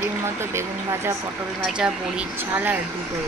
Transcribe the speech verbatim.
মতো বেগুন ভাজা, পটল ভাজা, বড়ির ঝাল আর দুটো